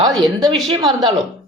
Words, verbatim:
அதாவது எந்த விஷயமா இருந்தாலும்